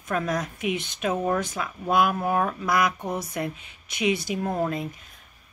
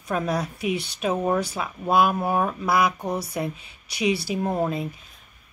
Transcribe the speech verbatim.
from a few stores like Walmart, Michael's, and Tuesday Morning.